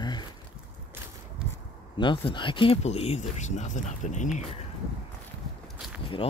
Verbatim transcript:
Nothing. I can't believe there's nothing up and in here. Look at all